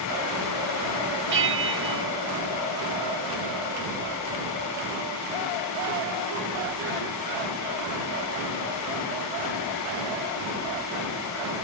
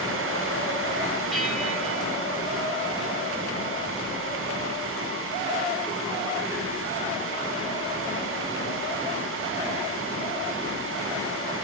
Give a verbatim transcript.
(no speech)